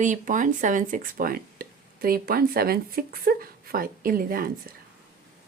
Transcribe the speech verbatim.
Three point seven six point three point seven six five ಇಲ್ಲಿದೆ answer.